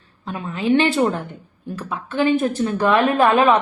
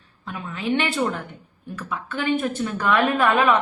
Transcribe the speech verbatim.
మనం ఆయన్నే చూడాలి. ఇంకా పక్క నుంచి వచ్చిన గాలులు అలలు